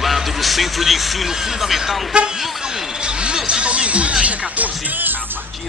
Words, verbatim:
Lado do Centro de Ensino Fundamental número um, neste domingo, dia quatorze, a partir